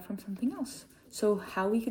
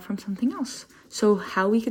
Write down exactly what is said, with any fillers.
from something else. So how we could